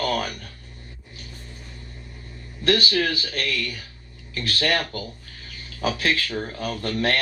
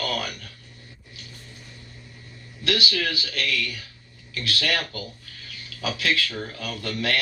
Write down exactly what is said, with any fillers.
on. This is a example, a picture of the man